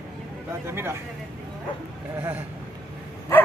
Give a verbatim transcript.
Date, mira.